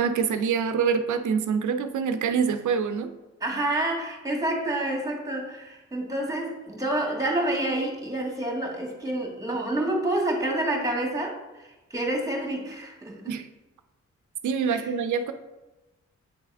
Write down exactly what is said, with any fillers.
que salía Robert Pattinson, creo que fue en El Cáliz de Fuego, ¿no? Ajá, exacto, exacto. Entonces yo ya lo veía ahí y ya decía, no, es que no, no me puedo sacar de la cabeza que eres Cedric. Sí, me imagino, ya